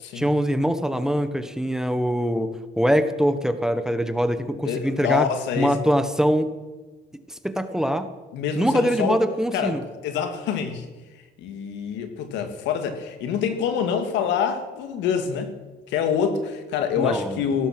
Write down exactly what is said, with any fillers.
Tinha Sim. os irmãos Salamanca, tinha o, o Hector, que é o cara da cadeira de roda, que conseguiu E- entregar Nossa, uma esse. atuação espetacular Mesmo numa sendo cadeira de roda só. com o sino. Cara, exatamente. E, puta, fora Zé. E não tem como não falar do Gus, né? Que é outro. Cara, eu acho que Não. o,